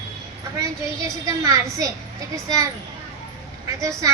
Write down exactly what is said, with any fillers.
આપણે જોઈ જશે તો મારશે તો કે સારું આ તો